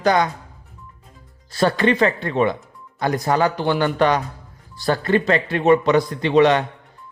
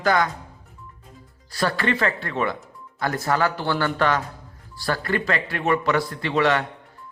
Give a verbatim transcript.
ಸಕ್ರೆ ಫ್ಯಾಕ್ಟ್ರಿಗಳು ಅಲ್ಲಿ ಸಾಲ ತೊಗೊಂಡಂಥ ಸಕ್ರೆ ಫ್ಯಾಕ್ಟ್ರಿಗಳ ಪರಿಸ್ಥಿತಿಗಳ